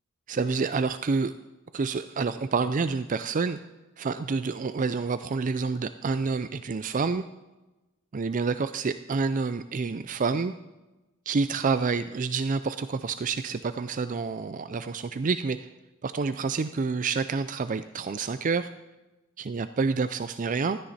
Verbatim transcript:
C'est abusé alors que que ce alors on parle bien d'une personne, enfin de de on vas-y, on va prendre l'exemple d'un homme et d'une femme. On est bien d'accord que c'est un homme et une femme qui travaillent. Je dis n'importe quoi parce que je sais que c'est pas comme ça dans la fonction publique, mais partons du principe que chacun travaille trente-cinq heures, qu'il n'y a pas eu d'absence ni rien.